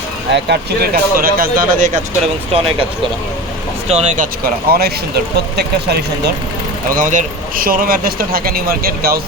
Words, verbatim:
কাটচুপের কাজ করা, কাজ দানা দিয়ে কাজ করা এবং স্টোনের কাজ করা, স্টোনের কাজ করা অনেক সুন্দর, প্রত্যেকটা শাড়ি সুন্দর। এবং আমাদের শোরুম অ্যাড্রেসটা ঢাকা নিউ মার্কেট, গাউস